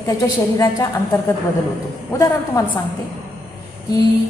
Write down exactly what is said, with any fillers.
त्याच्या शरीराच्या अंतर्गत बदल होतो. उदाहरण तुम्हाला सांगते की